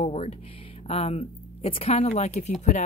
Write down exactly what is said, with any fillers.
forward. Um, it's kind of like if you put out